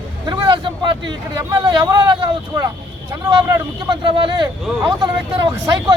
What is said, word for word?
Telugu Desam party ఇక్కడ MLA ఎవరైనా కావచ్చు కూడా చంద్రబాబు నాయుడు ముఖ్యమంత్రి అవ్వాలి, అవతల వ్యక్తి ఒక సైకో